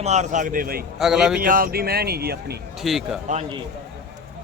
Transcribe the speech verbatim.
ਮਾਰ ਸਕਦੇ ਬਈ, ਅਗਲਾ ਵੀ ਪੰਜਾਬ ਦੀ ਮੈਂ ਨਹੀਂ ਜੀ ਆਪਣੀ। ਠੀਕ ਆ ਹਾਂਜੀ।